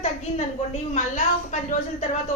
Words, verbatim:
తగ్గింది అనుకోండి, మళ్ళీ ఒక పది రోజుల తర్వాత